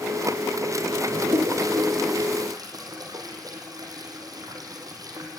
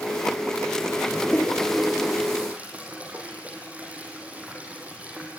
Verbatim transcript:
(no speech)